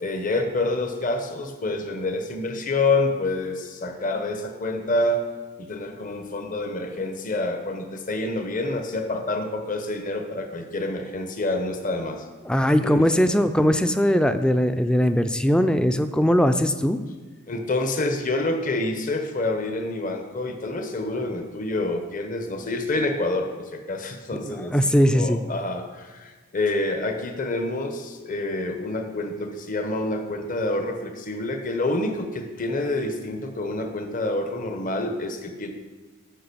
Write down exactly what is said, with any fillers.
Eh, llega el peor de los casos, puedes vender esa inversión, puedes sacar de esa cuenta y tener como un fondo de emergencia cuando te está yendo bien, así apartar un poco de ese dinero para cualquier emergencia no está de más. Ay, ¿cómo es eso? ¿Cómo es eso de la, de la, de la inversión? ¿Eso cómo lo haces tú? Entonces, yo lo que hice fue abrir en mi banco y tal vez seguro en el tuyo tienes, no sé, yo estoy en Ecuador, por si acaso, entonces Ah, es sí, sí, como, sí. ah, eh, aquí tenemos eh, una cuenta que se llama una cuenta de ahorro flexible, que lo único que tiene de distinto con una cuenta de ahorro normal es que ti-